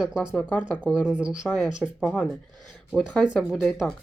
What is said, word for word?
Класна карта, коли розрушає щось погане. От хай це буде і так.